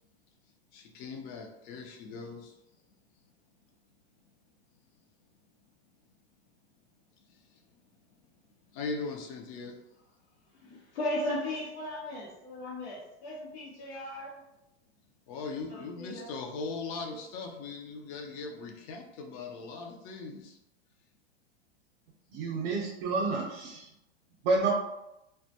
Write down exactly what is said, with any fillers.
She came back. There she goes. How you doing, Cynthia? Grace and peace. What I missed? What I missed? Grace and peace, J R. Oh, you, you missed a whole lot of stuff. We you got to get recapped about a lot of things. You missed your lunch, but no.